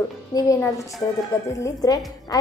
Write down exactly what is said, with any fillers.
ನೀವೇನಾದರೂ ಚಿತ್ರದುರ್ಗದಲ್ಲಿದ್ದರೆ